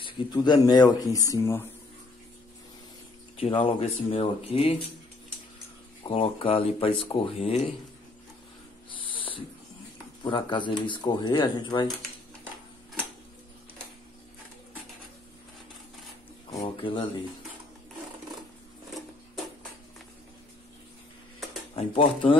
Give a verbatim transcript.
Isso aqui tudo é mel aqui em cima. Vou tirar logo esse mel aqui. Colocar ali para escorrer. Se por acaso ele escorrer, a gente vai... Coloca ele ali. A importante